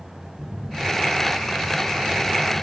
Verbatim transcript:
(no speech)